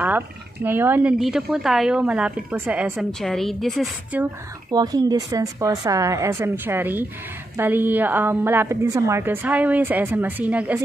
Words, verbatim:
Up. Ngayon, nandito po tayo, malapit po sa S M Cherry. This is still walking distance po sa S M Cherry. Bali, um, malapit din sa Marcos Highway, sa S M Masinag. As